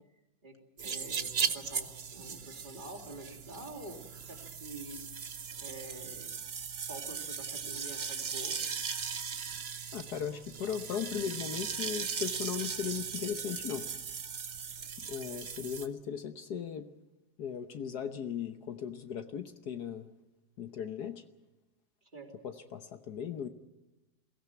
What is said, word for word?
É, é, para um personal para me ajudar ou você acha que é, só o professor da academia está de boa? Ah, cara, eu acho que para um primeiro momento o personal não seria muito interessante, não. É, seria mais interessante você é, utilizar de conteúdos gratuitos que tem na, na internet, certo. Que eu posso te passar também no